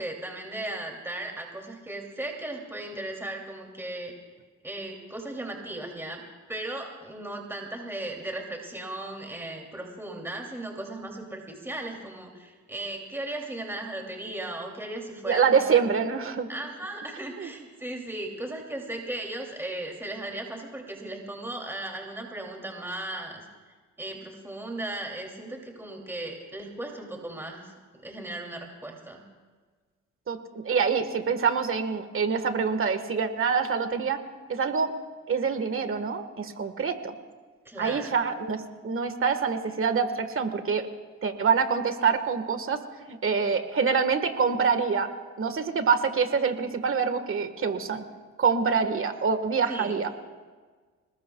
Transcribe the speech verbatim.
eh, también de adaptar a cosas que sé que les puede interesar, como que eh, cosas llamativas ya, pero no tantas de, de reflexión eh, profunda, sino cosas más superficiales, como eh, ¿qué harías si ganaras la lotería? O ¿qué harías si fuera? La de siempre, ¿no? Ajá, sí, sí, cosas que sé que a ellos eh, se les haría fácil, porque si les pongo uh, alguna pregunta más eh, profunda, eh, siento que como que les cuesta un poco más generar una respuesta. Y ahí, si pensamos en, en esa pregunta de si ganaras la lotería, es algo, es el dinero, ¿no? Es concreto. Claro. Ahí ya no, es, no está esa necesidad de abstracción, porque te van a contestar con cosas, eh, generalmente compraría. No sé si te pasa que ese es el principal verbo que, que usan, compraría o viajaría. Sí.